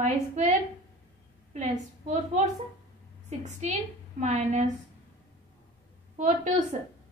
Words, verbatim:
five square plus four force sixteen minus four टूस